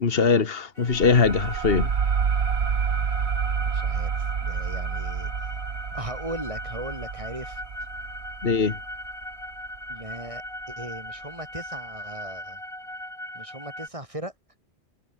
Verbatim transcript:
مش عارف، مفيش اي حاجة حرفيا. مش عارف ده يعني. هقول لك هقول لك عرفت. ايه؟ لا. ايه، مش هما تسع مش هما تسع فرق.